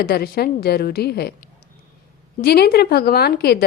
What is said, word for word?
दर्शन जरूरी है। जिनेंद्र भगवान के